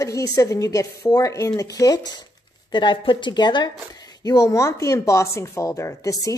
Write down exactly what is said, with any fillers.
adhesive and you get four in the kit that I've put together, you will want the embossing folder, the C